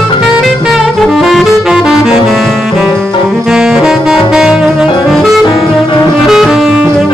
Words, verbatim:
(no speech)